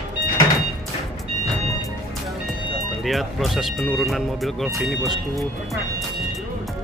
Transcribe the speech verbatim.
Lihat proses penurunan mobil Golf ini, bosku.